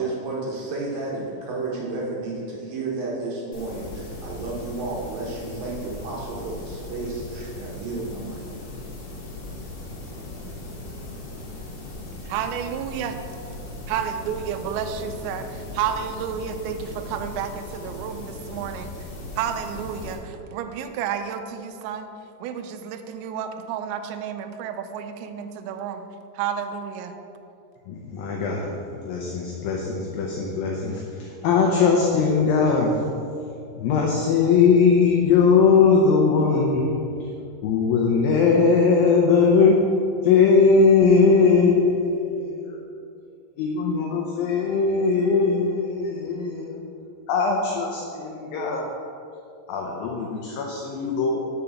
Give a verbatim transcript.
just wanted to say that and encourage whoever needed to hear that this morning. I love you all. Bless you. Thank the Apostle for the space. I yield my mind. Hallelujah. Hallelujah. Bless you, sir. Hallelujah. Thank you for coming back into the room this morning. Hallelujah. Rebuker, I yield to you, son. We were just lifting you up and calling out your name in prayer before you came into the room. Hallelujah. My God. Blessings, blessings, blessings, blessings. I trust in God, my Savior, the one who will never fail. He will never fail. I trust in God. Hallelujah. We trust in you, Lord.